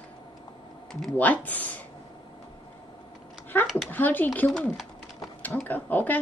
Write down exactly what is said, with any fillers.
What? How? How did you kill him? Okay, okay.